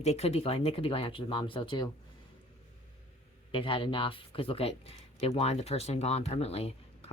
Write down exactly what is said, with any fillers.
They could be going, they could be going after the mom still too. They've had enough, because look at, they wanted the person gone permanently.